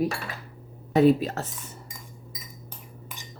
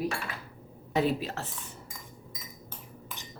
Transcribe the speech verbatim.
हरी प्याज